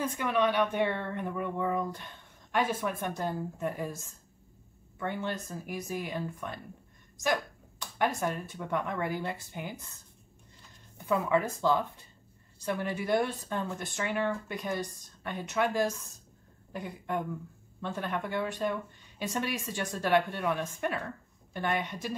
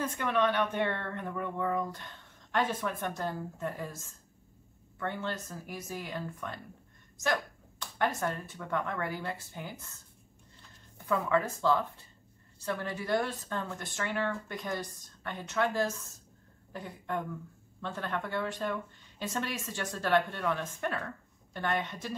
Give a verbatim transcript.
What's going on out there in the real world? I just want something that is brainless and easy and fun. So I decided to whip out my Ready Mix paints from Artist Loft. So I'm going to do those um, with a strainer because I had tried this like a um, month and a half ago or so, and somebody suggested that I put it on a spinner, and I didn't